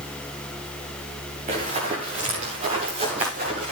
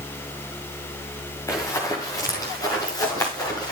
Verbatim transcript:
(no speech)